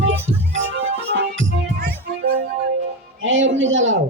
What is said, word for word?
এই অগ্নি জ্বালাও।